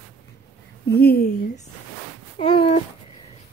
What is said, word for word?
Yes. Uh.